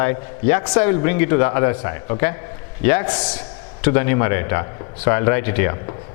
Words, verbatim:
side, x I will bring it to the other side, okay, x to the numerator. So I'll write it here.